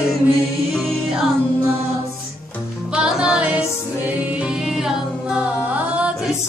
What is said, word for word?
Sevmeyi anlat, bana esmeyi anlat.